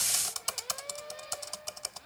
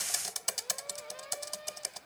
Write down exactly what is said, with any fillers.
(no speech)